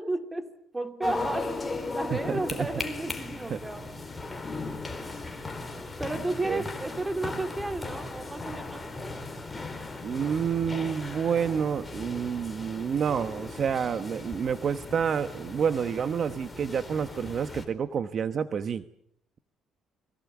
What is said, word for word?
Pero tú quieres, tú eres más social, ¿no? O más o menos. Mm, bueno, mm, no, o sea, me, me cuesta, bueno, digámoslo así, que ya con las personas que tengo confianza, pues sí.